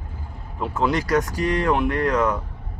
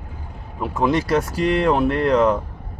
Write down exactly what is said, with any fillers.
Donc on est casqué, on est... Euh,